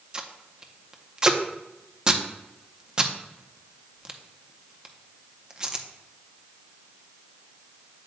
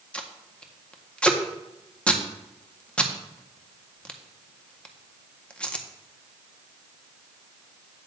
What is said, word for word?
(no speech)